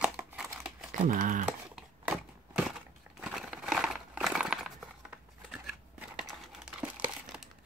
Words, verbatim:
Come on.